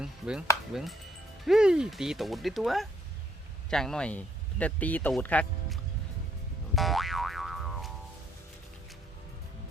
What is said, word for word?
เบิ้งเบิ้งเฮ้ยตีตูดดิตัวจ้างหน่อยแต่ตีตูดครับ